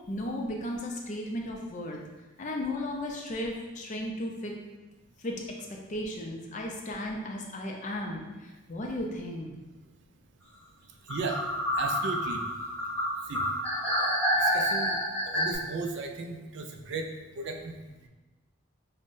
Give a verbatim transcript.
No becomes a statement of worth, and I no longer strive, strain to fit, fit expectations. I stand as I am. What do you think? Yeah, absolutely. See, discussing all these modes, I think it was a great productive